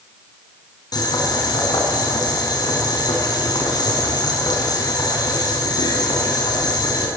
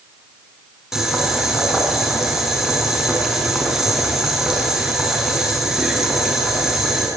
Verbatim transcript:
(no speech)